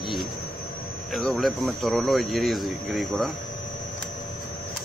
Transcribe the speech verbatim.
Εδώ βλέπουμε το ρολόι γυρίζει γρήγορα.